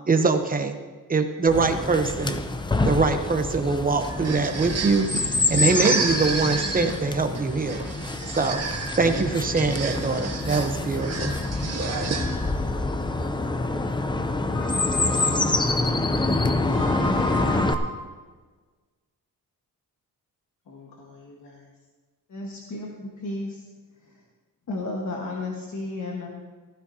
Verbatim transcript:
it's okay. If the right person, the right person will walk through that with you, and they may be the one sent to help you heal. So thank you for sharing that, daughter. That was beautiful. That's beautiful piece. I love the honesty and the